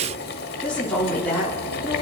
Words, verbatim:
This is only that.